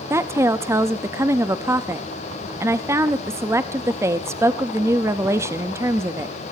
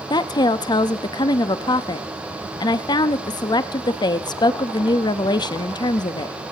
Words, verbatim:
That tale tells of the coming of a prophet, and I found that the Select of the Faith spoke of the new revelation in terms of it.